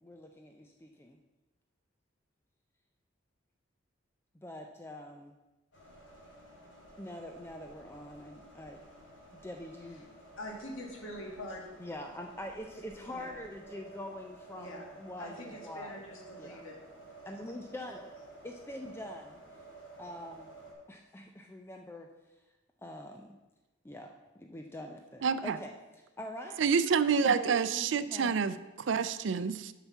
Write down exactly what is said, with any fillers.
we're looking at you speaking. But um, now that now that we're on, I, I, Debbie, do you? I think it's really hard. Yeah, I'm, I, it's it's harder yeah. to do going from yeah. why. I think it's why. better just to yeah. leave it. I mean, we've done it. It's been done. Um, I remember. Um, yeah, we've done it. But, okay. okay. All right. So you sent me like a shit ton of questions.